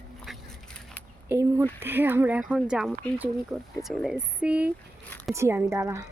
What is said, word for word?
এই মুহূর্তে আমরা এখন জামরুল চুরি করতে চলে এসেছি। আমি দাঁড়া